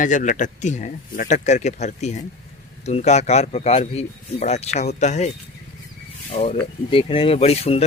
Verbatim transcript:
जब लटकती हैं, लटक करके फरती हैं तो उनका आकार प्रकार भी बड़ा अच्छा होता है और देखने में बड़ी सुंदर